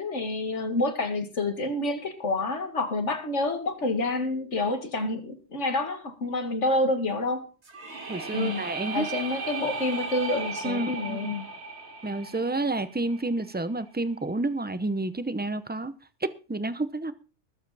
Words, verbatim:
Này ờ, bối cảnh lịch sử diễn biến kết quả học rồi bắt nhớ mốc thời gian kiểu chị chẳng ngày đó học mà mình đâu đâu đâu hiểu đâu. Hồi xưa là em Phải thích xem mấy cái bộ phim mà tư liệu lịch sử ừ. thì mà hồi xưa đó là phim phim lịch sử mà phim của nước ngoài thì nhiều chứ Việt Nam đâu có, ít, Việt Nam không phải lắm.